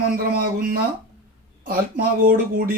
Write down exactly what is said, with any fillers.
മന്ത്രമാകുന്ന ആത്മാവോടുകൂടി